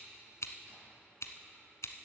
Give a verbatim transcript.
(no speech)